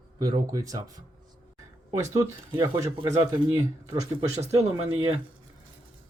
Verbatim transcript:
вировкою цапф. Ось тут я хочу показати, мені трошки пощастило, в мене є